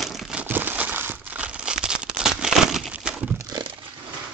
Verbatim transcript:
(no speech)